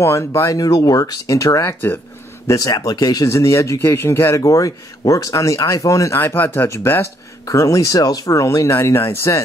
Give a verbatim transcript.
One, BiNoodleWorks Interactive. This application is in the education category, works on the iPhone and iPod Touch best, currently sells for only ninety-nine cents.